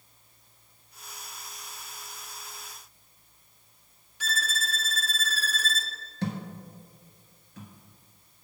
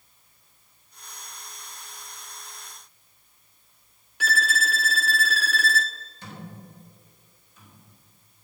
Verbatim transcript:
(no speech)